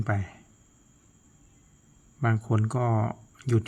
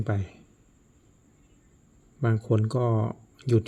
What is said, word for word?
ไปบางคนก็หยุด